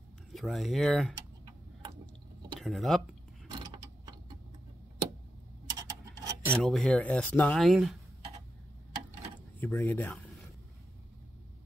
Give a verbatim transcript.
It's right here. Turn it up. And over here, S nine, you bring it down.